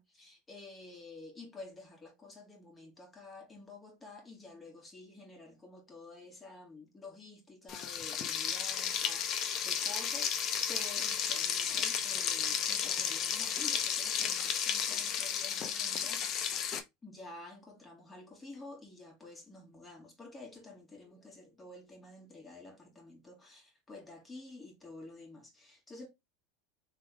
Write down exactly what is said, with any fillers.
eh, y pues dejar las cosas de momento acá en Bogotá y ya luego sí generar como toda esa mm, logística de, de mudanza, de cosas, pero inicialmente eh, empezaríamos así, nosotros tenemos quince, veinte días mientras ya encontramos algo fijo y ya pues nos mudamos, porque de hecho también tenemos que hacer todo el tema de entrega del apartamento pues de aquí y todo lo demás. Entonces,